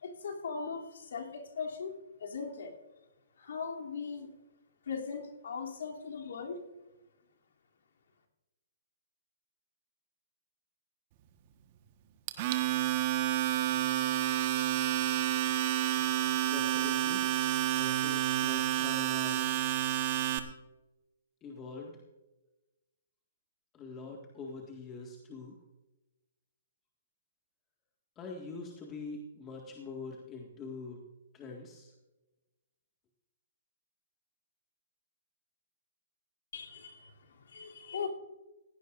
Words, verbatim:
It's a form of self expression, isn't it? How we present ourselves to the world. Definitely, messages have evolved a lot over the years too. I used to be much more into trends. Oh,